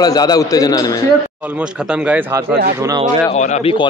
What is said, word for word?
थोड़ा ज़्यादा उत्तेजना में ऑलमोस्ट खत्म गाइस, हाथ हाथ भी धोना हो गया और अभी